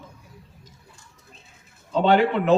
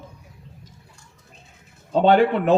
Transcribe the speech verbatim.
हमारे को नौ